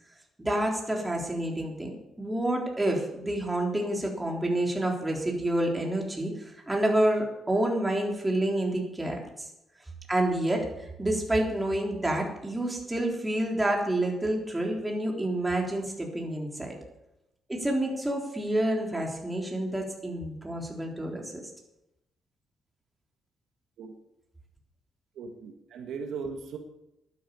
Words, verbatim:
That's the fascinating thing. What if the haunting is a combination of residual energy and our own mind filling in the gaps? And yet, despite knowing that, you still feel that little thrill when you imagine stepping inside. It's a mix of fear and fascination that's impossible to resist. To- Totally. And there is also